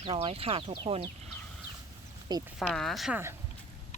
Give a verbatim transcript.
ร้อยค่ะทุกคนปิดฝาค่ะ